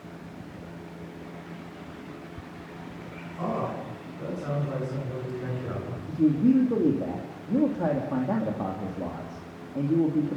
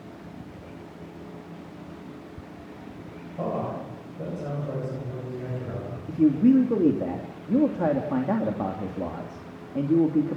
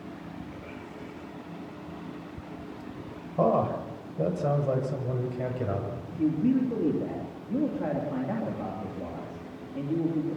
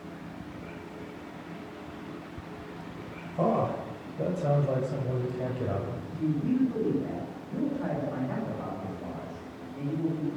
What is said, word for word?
Oh, that sounds like something we can't get out of. If you use the leaf act, you will try to find out about his laws, and you will be